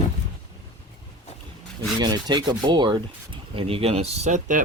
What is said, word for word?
And you're going to take a board and you're going to set that